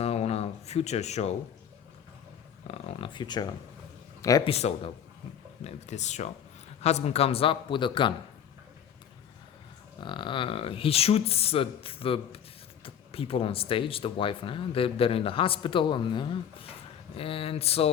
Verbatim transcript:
on a future show, uh, on a future episode of this show, husband comes up with a gun. Uh, he shoots at the, the people on stage, the wife, uh, they're, they're in the hospital, and, uh, and so